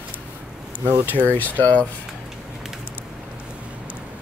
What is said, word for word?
military stuff.